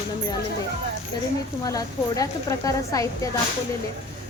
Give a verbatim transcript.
मिळालेले, तरी मी तुम्हाला थोड्याच प्रकारात साहित्य दाखवलेले.